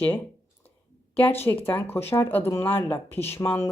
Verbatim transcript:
ki gerçekten koşar adımlarla pişmanlığı